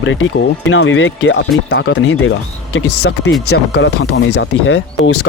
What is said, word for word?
बेटी को बिना विवेक के अपनी ताकत नहीं देगा, क्योंकि शक्ति जब गलत हाथों में जाती है तो उसका